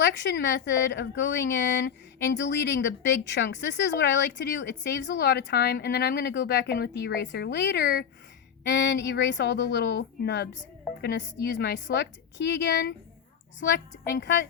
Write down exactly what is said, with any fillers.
selection method of going in and deleting the big chunks. This is what I like to do. It saves a lot of time, and then I'm going to go back in with the eraser later and erase all the little nubs. I'm going to use my select key again, select and cut,